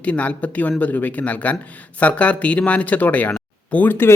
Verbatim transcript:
നാൽപ്പത്തി ഒൻപത് രൂപയ്ക്ക് നൽകാൻ സർക്കാർ തീരുമാനിച്ചതോടെയാണ് പൂഴ്ത്തി